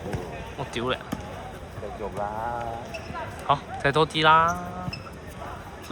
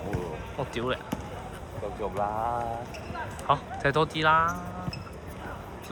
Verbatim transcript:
好丟臉。好，太多啲啦。